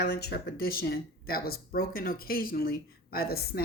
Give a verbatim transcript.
silent trepidation that was broken occasionally by the snap